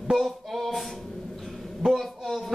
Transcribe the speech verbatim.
both off, both off.